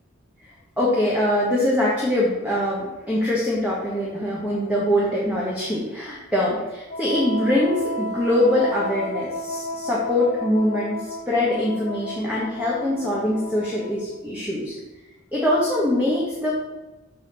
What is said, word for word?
Okay, uh, this is actually a uh, interesting topic in, uh, in the whole technology term. See, it brings global awareness, support movements, spread information, and help in solving social is- issues. It also makes the